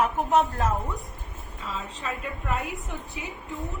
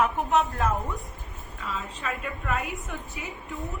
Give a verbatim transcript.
Hakoba blouse আর শাড়িটার price হচ্ছে two